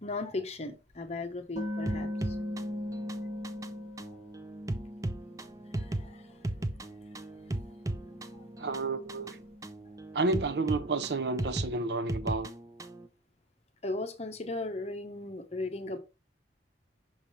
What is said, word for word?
Non-fiction, a biography perhaps. Uh, any particular person you're interested in learning about? I was considering reading a